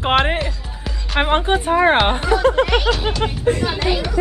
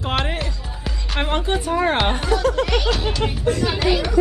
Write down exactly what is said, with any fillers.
Got it? I'm Uncle Tara.